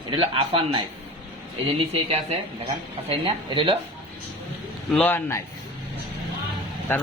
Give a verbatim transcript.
এটা হলো আপার নাইফ, এই যে নিচে এটা আছে দেখেন পাচ্ছেন না, এটা হলো লোয়ার নাইফ।